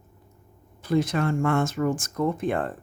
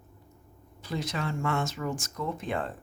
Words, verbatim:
Pluto and Mars ruled Scorpio.